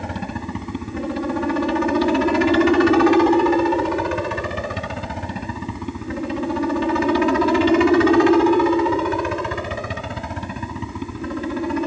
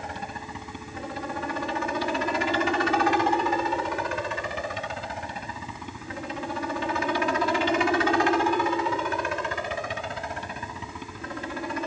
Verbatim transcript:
(no speech)